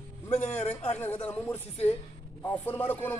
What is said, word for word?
mbenye ren arna ngata Mamadou Cissé a fon ma ko no